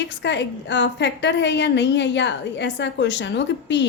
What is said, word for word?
x का factor है या नहीं है, या ऐसा क्वेश्चन हो कि पी